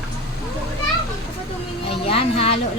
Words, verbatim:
Ayan, halo